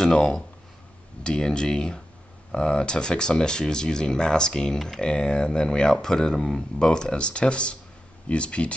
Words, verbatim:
D N G uh, to fix some issues using masking, and then we outputted them both as TIFFs, used P T